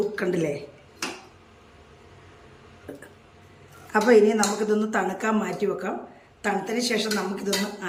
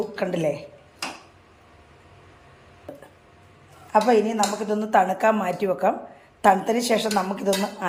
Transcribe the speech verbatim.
കണ്ടില്ലേ. അപ്പോൾ ഇനി നമുക്കിതൊന്ന് തണുക്കാൻ മാറ്റി വെക്കാം. തണുത്തതിന് ശേഷം നമുക്കിതൊന്ന്